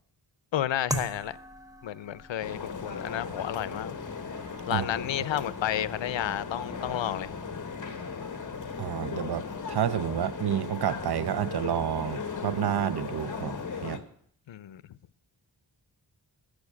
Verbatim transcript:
เออน่าใช่นั่นแหละเหมือนเหมือนเคยคุ้นๆอันนั้นโหอร่อยมากร้านนั้นนี่ถ้าหมดไปพัทยาต้องต้องลองเลยอ่าแต่แบบถ้าสมมติว่ามีโอกาสไปก็อาจจะลองรอบหน้าเดี๋ยวดูก่อนเนี่ยอืม